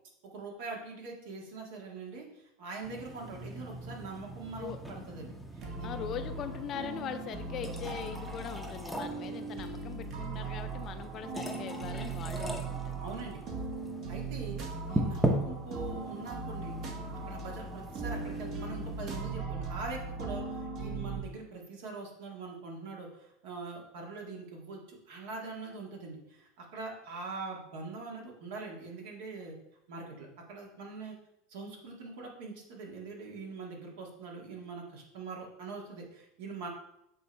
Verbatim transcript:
ఒక రూపాయి అటు ఇటుగా చేసినా సరేనండి ఆయన దగ్గర కొంటాడు. ఎందుకంటే ఒకసారి నమ్మకం మనం పడుతుందండి. రోజు కొంటున్నారని వాళ్ళు సరిగ్గా ఇచ్చే ఇది కూడా ఉంటుంది. మన మీద ఇంత నమ్మకం పెట్టుకుంటున్నారు కాబట్టి మనం కూడా సరిగ్గా ఇవ్వాలని వాళ్ళు. అవునండి. అయితే ఈ నమ్మకంతో ఉన్నానుకోండి అక్కడ బజార్ ప్రతిసారి అక్కడికి వెళ్తే మనం ఇంకో పది మంది చెప్పాడు ఆ వ్యక్తి కూడా మన దగ్గర ప్రతిసారి వస్తున్నాడు మనం కొంటున్నాడు పర్వాలేదు దీనికి ఇవ్వచ్చు అలాగే అన్నది ఉంటుందండి. అక్కడ ఆ బంధం అనేది ఉండాలండి. ఎందుకంటే మార్కెట్లో అక్కడ మన సంస్కృతిని కూడా పెంచుతుంది. ఎందుకంటే ఈయన మన దగ్గరకు వస్తున్నాడు ఈయన మన కస్టమర్ అని వస్తుంది. ఈయన మన